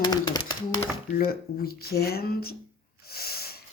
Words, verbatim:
pour le week-end.